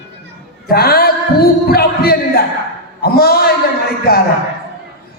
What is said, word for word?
கூப்பிட அப்படியே நின்றார். அம்மா என்ன மறைக்காத,